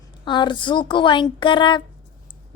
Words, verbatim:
അർസൂക്ക് ഭയങ്കര